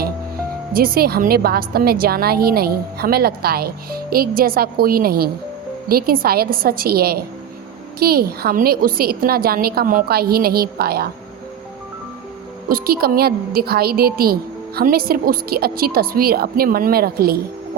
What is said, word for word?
जिसे हमने वास्तव में जाना ही नहीं। हमें लगता है एक जैसा कोई नहीं, लेकिन शायद सच ये है कि हमने उसे इतना जानने का मौका ही नहीं पाया। उसकी कमियां दिखाई देती, हमने सिर्फ उसकी अच्छी तस्वीर अपने मन में रख ली।